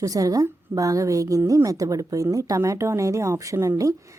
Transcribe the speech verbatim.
చూసారుగా బాగా వేగింది, మెత్తబడిపోయింది. టమాటో అనేది ఆప్షన్ అండి,